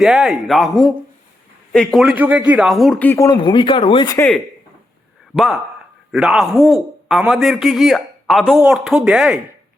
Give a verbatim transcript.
দেয় রাহু? এই কলিযুগে কি রাহুর কি কোনো ভূমিকা রয়েছে? বা রাহু আমাদেরকে কি আদৌ অর্থ দেয়?